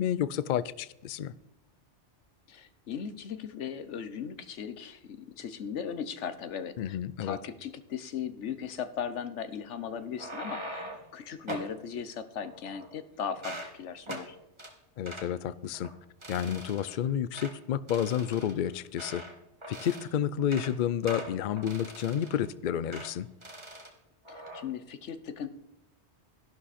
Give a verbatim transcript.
mi yoksa takipçi kitlesi mi? İlicilik ve özgünlük içerik seçiminde öne çıkar tabii, evet. Hı hı, evet. Takipçi kitlesi büyük hesaplardan da ilham alabilirsin ama küçük ve yaratıcı hesaplar genellikle daha farklı fikirler sunar. Evet, evet, haklısın. Yani motivasyonumu yüksek tutmak bazen zor oluyor açıkçası. Fikir tıkanıklığı yaşadığımda ilham bulmak için hangi pratikler önerirsin? Şimdi fikir tıkın